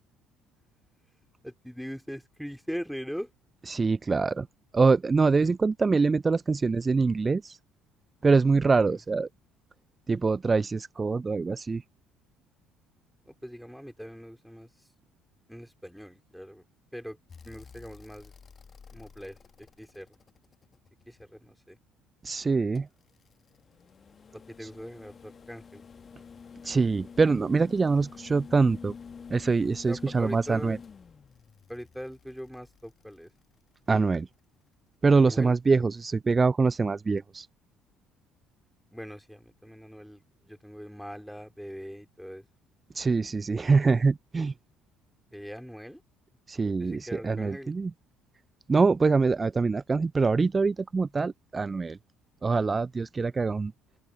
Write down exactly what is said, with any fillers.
A ti te gusta es Chris R, ¿no? Sí, claro. O, no, de vez en cuando también le meto las canciones en inglés, pero es muy raro, o sea, tipo Travis Scott o algo así. O pues digamos, a mí también me gusta más en español, claro. Pero me gusta, digamos, más como Bless que Chris R. Que Chris R, no sé. Sí, ¿O a ti te gusta de otra canción? sí, pero no, mira que ya no lo escucho tanto. Estoy, estoy Pero escuchando más a ahorita, Anuel. ahorita el tuyo más top, ¿cuál es? Anuel. Pero los Anuel. temas viejos, estoy pegado con los temas viejos. Bueno, sí, a mí también Anuel. Yo tengo de Mala, Bebé y todo eso. Sí, sí, sí. ¿De Anuel? Sí, Pensé que sí, era Anuel Arcángel. tiene. No, pues a mí- a- también Arcángel, pero ahorita, ahorita como tal, Anuel. Ojalá Dios quiera que haga un